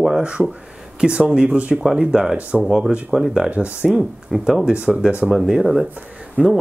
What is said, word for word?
eu acho que são livros de qualidade, são obras de qualidade. Assim, então, dessa, dessa maneira, né, não